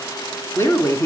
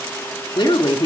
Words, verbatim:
Clearly